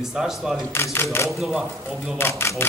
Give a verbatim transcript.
Ministarstvo, ali prije svega obnova, obnova, obnova.